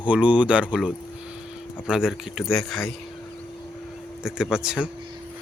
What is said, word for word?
হলুদ আর হলুদ, আপনাদেরকে একটু দেখাই, দেখতে পাচ্ছেন